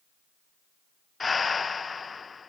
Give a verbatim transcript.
(no speech)